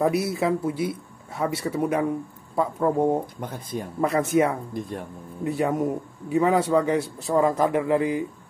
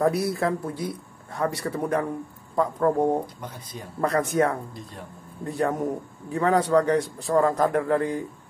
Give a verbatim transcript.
Tadi kan Puji habis ketemu dengan Pak Prabowo makan siang. Makan siang di jamu. Di jamu. Gimana sebagai seorang kader dari